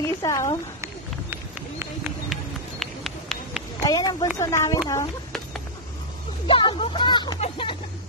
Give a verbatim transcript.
Isa, oh. Ayan ang bunso namin, oh. Gago ka!